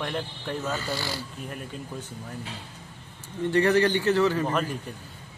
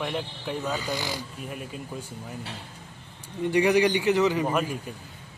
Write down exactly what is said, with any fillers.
पहले कई बार की है लेकिन कोई सुनवाई नहीं है। जगह जगह लीकेज हो रहे हैं, बहुत लीकेज है।